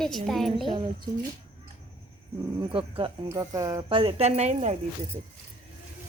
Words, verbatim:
వచ్చింది. ఇంకొక ఇంకొక పది టెన్ అయింది నాకు తీసేసి.